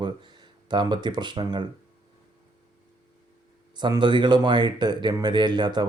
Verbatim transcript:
ദാമ്പത്യ പ്രശ്നങ്ങൾ, സന്തതികളുമായിട്ട് രമ്യതയില്ലാത്ത